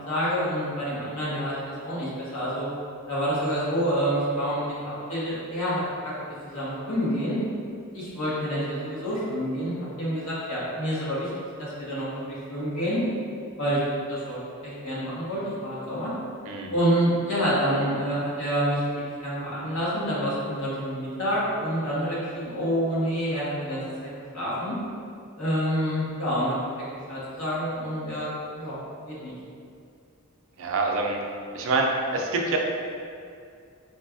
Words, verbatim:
Sage und bei dem anderen, ja, ist das auch nicht besser. Also, da war das sogar so, ähm, ich war auch mit dem verabredet, er hat gefragt, ob wir zusammen schwimmen gehen. Ich wollte mit der sowieso schwimmen gehen, habe dem gesagt: „Ja, mir ist aber wichtig, dass wir dann auch wirklich schwimmen gehen“, weil ich das auch echt gerne machen wollte. Ich war halt sauer. Mhm. Und ja, dann, äh, hat er mich wirklich lang warten lassen. Dann war's irgendwann so Mittag und dann hat er geschrieben: „Oh ne, er hat die ganze Zeit geschlafen.“ Ähm, ja, und dann habe ich Bescheid zu sagen und ja, ja, geht nicht. Ja, also, ähm, ich meine, es gibt ja